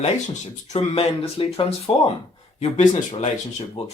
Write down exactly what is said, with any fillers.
relationships tremendously transform. Your business relationship will